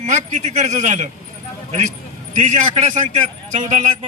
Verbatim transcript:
माफ किती कर्ज झालं, ते जे आकडा सांगतात चौदा लाख